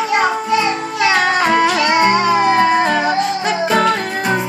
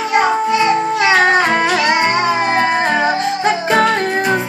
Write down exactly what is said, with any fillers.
(no speech)